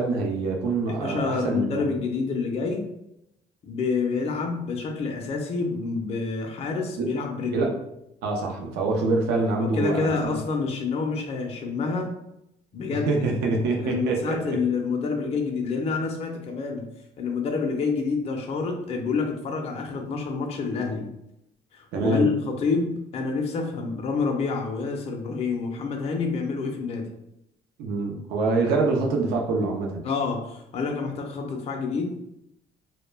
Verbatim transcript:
هيكون يا باشا أحسن. المدرب الجديد اللي جاي بي- بيلعب بشكل اساسي بحارس بيلعب برجله. لا، اه صح، فهو شوبير فعلا وكده عنده كده أحسن. اصلا الشناوي مش هيشمها بجد من ساعه المدرب اللي جاي جديد، لان انا سمعت كمان ان المدرب اللي جاي جديد ده شارط بيقول لك اتفرج على اخر اتناشر ماتش للاهلي، وقال تمام. للخطيب انا نفسي افهم رامي ربيعه وياسر ابراهيم ومحمد هاني بيعملوا ايه في النادي. مم. هو هيغرب الخط الدفاع كله عامة. اه قال لك انا محتاج خط دفاع جديد،